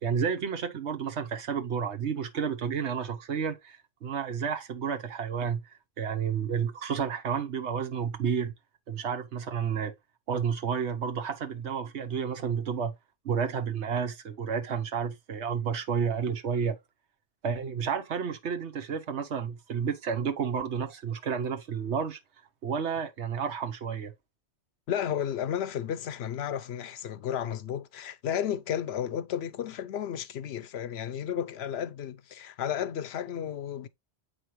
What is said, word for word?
يعني زي في مشاكل برضو مثلا في حساب الجرعة، دي مشكلة بتواجهني أنا شخصيا، إن أنا إزاي أحسب جرعة الحيوان. يعني خصوصا الحيوان بيبقى وزنه كبير، مش عارف مثلا وزنه صغير، برضو حسب الدواء. وفي أدوية مثلا بتبقى جرعتها بالمقاس، جرعتها مش عارف أكبر شوية أقل شوية. يعني مش عارف هل المشكلة دي أنت شايفها مثلا في البيتس عندكم برضو نفس المشكلة عندنا في اللارج، ولا يعني أرحم شوية؟ لا، هو الأمانة في البيتس احنا بنعرف نحسب الجرعة مظبوط، لأن الكلب أو القطة بيكون حجمهم مش كبير، فاهم يعني، يا دوبك على قد ال... على قد الحجم،